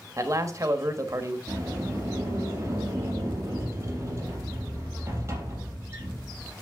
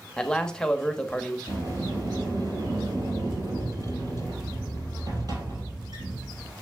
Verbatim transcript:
At last, however, the party was...